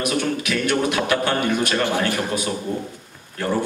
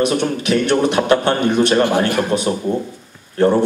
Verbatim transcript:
그래서 좀 개인적으로 답답한 일도 제가 많이 겪었었고 여러